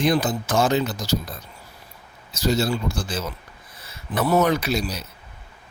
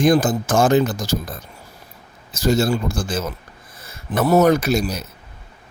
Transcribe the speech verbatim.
அதையும் தன் தாரேன்னு கத்த சொல்கிறார். இஸ்ரவேல் ஜனங்கள் கொடுத்த தேவன் நம்ம வாழ்க்கையிலையுமே